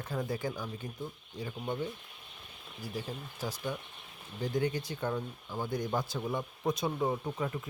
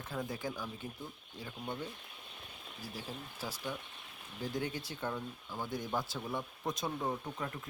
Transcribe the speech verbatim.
এখানে দেখেন আমি কিন্তু এরকমভাবে যে দেখেন চাষটা বেঁধে রেখেছি, কারণ আমাদের এই বাচ্চাগুলো প্রচণ্ড টুকরা টুকরি